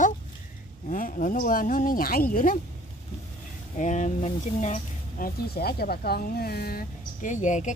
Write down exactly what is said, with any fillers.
rồi nó nó nó nhảy dữ lắm. À, mình xin à, chia sẻ cho bà con à, cái về cái